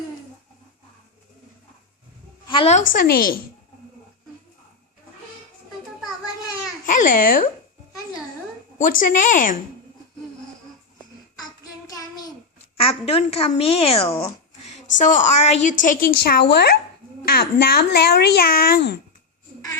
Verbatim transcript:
Hello Sunny. Hello. Hello. What's your name? Abdul Kamil. Abdul Kamil. So are you taking shower? อาบน้ำแล้วหรือยัง